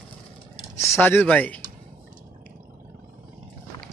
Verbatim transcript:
साजिद भाई।